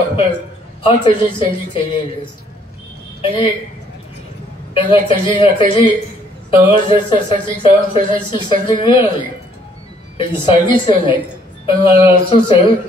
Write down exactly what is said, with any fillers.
हाताची त्यांची केलेली आणि त्यांना कधी ना कधी समाजासाठी काम करण्याची संधी मिळाली. त्यांनी सांगितलं नाही पण मला आठवतं